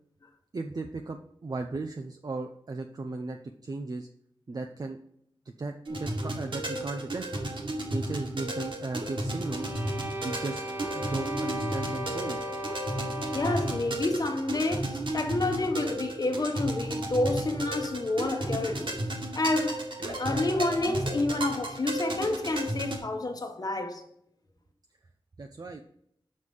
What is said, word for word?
If they pick up vibrations or electromagnetic changes that can detect that, ca- uh, that we can't detect, nature give them uh, give signals. We just don't understand them fully. Yes, maybe someday technology will be able to read those signals more accurately. And early warnings, even of a few seconds, can save thousands of lives. That's right.